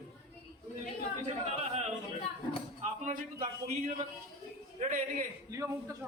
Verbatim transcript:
আপনার একটু দাগ করিয়ে যাবে। রেডি, এদিকে লিও মুখটা